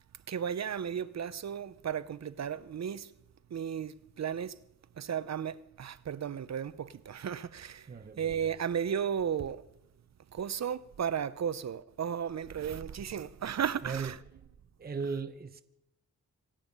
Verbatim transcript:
que vaya a medio plazo para completar mis, mis planes, o sea, a me, ah, perdón, me enredé un poquito. eh, a medio coso para acoso. Oh, me enredé muchísimo. el, el,